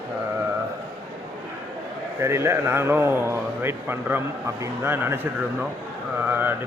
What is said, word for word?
தெரியல, நாங்களும் வெயிட் பண்ணுறோம் அப்படின்னு தான் நினச்சிட்டு இருந்தோம்.